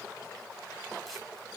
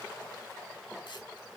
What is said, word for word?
(no speech)